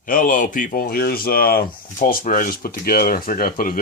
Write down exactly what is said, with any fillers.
Hello, people. Here's uh, a Pulseberry I just put together. I figured I'd put a video